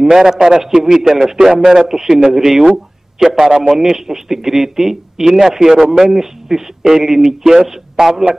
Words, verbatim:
Μέρα Παρασκευή, τελευταία μέρα του συνεδρίου και παραμονής του στην Κρήτη, είναι αφιερωμένη στις ελληνικές παύλα